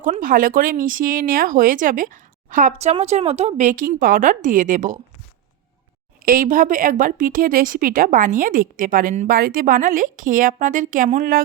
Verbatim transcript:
যখন ভালো করে মিশিয়ে নেওয়া হয়ে যাবে হাফ চামচের মতো বেকিং পাউডার দিয়ে দেব। এইভাবে একবার পিঠের রেসিপিটা বানিয়ে দেখতে পারেন। বাড়িতে বানালে খেয়ে আপনাদের কেমন লাগে